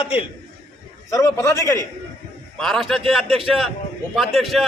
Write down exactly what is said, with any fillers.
सर्व पदाधिकारी, महाराष्ट्राचे अध्यक्ष, उपाध्यक्ष